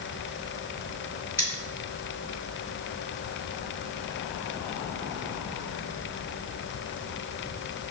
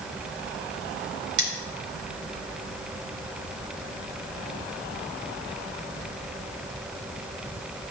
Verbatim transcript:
(no speech)